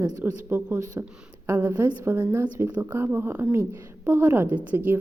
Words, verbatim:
нас у спокусу, але визволи нас від лукавого. Амінь. Богородице, Діво